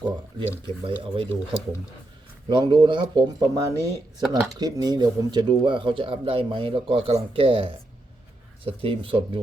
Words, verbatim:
ก็เรียงเก็บไว้เอาไว้ดูครับผมลองดูนะครับผมประมาณนี้สำหรับคลิปนี้เดี๋ยวผมจะดูว่าเขาจะอัพได้ไหมแล้วก็กำลังแก้สตรีมสดอยู่